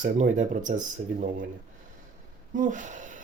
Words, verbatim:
все одно йде процес відновлення. Ну,